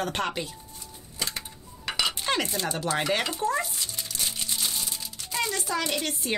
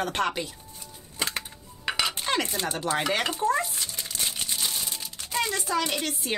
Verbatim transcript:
the Poppy. And it's another blind bag, of course. And this time it is cereal.